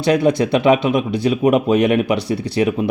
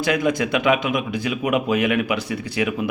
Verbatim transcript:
పంచాయతీల చెత్త ట్రాక్టర్లకు డీజిల్ కూడా పోయలేని పరిస్థితికి చేరుకుంది.